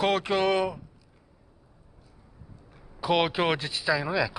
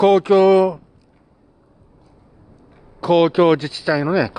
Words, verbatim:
公共、公共自治体のね、